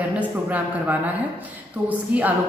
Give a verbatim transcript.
awareness programme करवाना है, तो उसकी आलोक